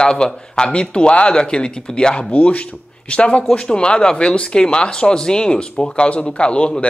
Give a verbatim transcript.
estava habituado àquele tipo de arbusto, estava acostumado a vê-los queimar sozinhos por causa do calor no